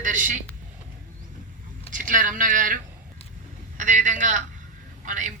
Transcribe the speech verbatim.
దర్శి చిట్ల రమణ గారు, అదేవిధంగా మన